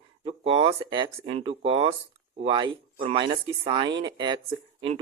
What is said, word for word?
जो cos x into cos Y और minus की साइन एक्स इंटू